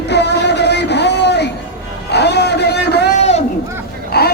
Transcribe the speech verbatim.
আমাদের ভাই, আমাদের বোন।